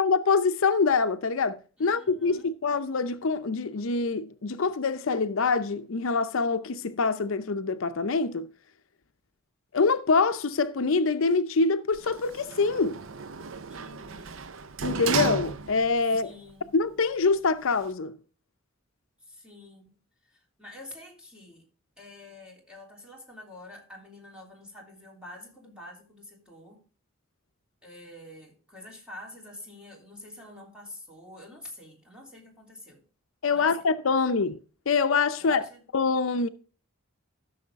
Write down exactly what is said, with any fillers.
da posição dela, tá ligado? Não existe cláusula de, de, de, de confidencialidade em relação ao que se passa dentro do departamento. Eu não posso ser punida e demitida por, só porque sim. Entendeu? É, não tem justa causa. Sim. Mas eu sei que é, ela tá se lascando agora. A menina nova não sabe ver o básico do básico do setor. É, coisas fáceis, assim, eu não sei se ela não passou. Eu não sei. Eu não sei o que aconteceu. Eu acho que é Tommy. Eu acho é Tommy.